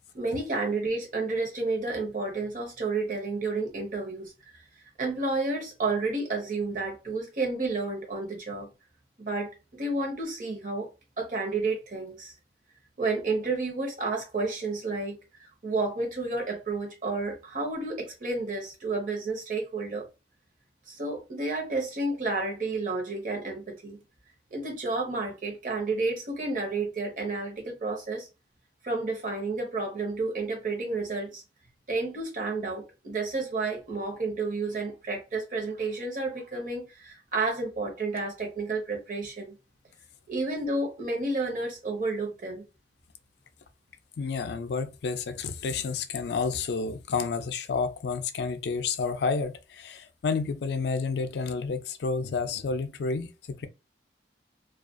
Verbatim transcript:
Many candidates underestimate the importance of storytelling during interviews. Employers already assume that tools can be learned on the job, but they want to see how a candidate thinks. When interviewers ask questions like, "Walk me through your approach," or "How would you explain this to a business stakeholder?" So they are testing clarity, logic, and empathy. In the job market, candidates who can narrate their analytical process from defining the problem to interpreting results tend to stand out. This is why mock interviews and practice presentations are becoming as important as technical preparation, even though many learners overlook them. Yeah, and workplace expectations can also come as a shock once candidates are hired. Many people imagine data analytics roles as solitary, secret